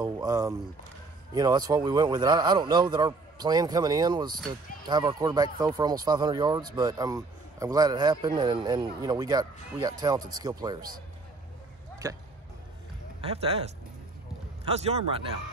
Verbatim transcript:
So, um, you know, that's what we went with. And I, I don't know that our plan coming in was to have our quarterback throw for almost five hundred yards, but I'm I'm glad it happened, and and you know we got we got talented skill players. Okay, I have to ask, how's the arm right now?